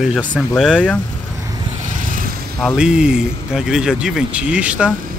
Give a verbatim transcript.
Igreja Assembleia. Ali tem a igreja adventista.